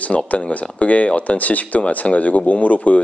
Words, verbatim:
수는 없다는 거죠. 그게 어떤 지식도 마찬가지고 몸으로 보여